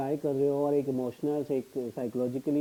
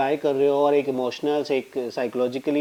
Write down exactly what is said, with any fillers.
try कर रहे हो और एक इमोशनल से एक साइकोलॉजिकली